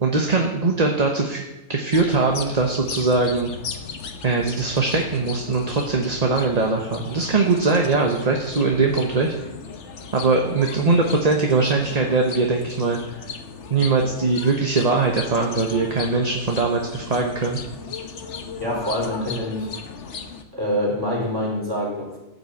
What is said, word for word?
Und das kann gut dazu geführt haben, dass sozusagen äh, sie das verstecken mussten und trotzdem das Verlangen danach haben. Das kann gut sein, ja, also vielleicht hast du in dem Punkt recht. Aber mit hundertprozentiger Wahrscheinlichkeit werden wir, denke ich mal, niemals die wirkliche Wahrheit erfahren, weil wir keinen Menschen von damals befragen können. Ja, vor allem, man kann ja nicht äh, im Allgemeinen sagen,